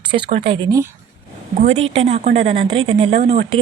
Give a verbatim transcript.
ಸೇರಿಸ್ಕೊಳ್ತಾ ಇದ್ದೀನಿ. ಗೋಧಿ ಹಿಟ್ಟನ್ನು ಹಾಕೊಂಡಾದ ನಂತರ ಇದನ್ನೆಲ್ಲವನ್ನು ಒಟ್ಟಿಗೆ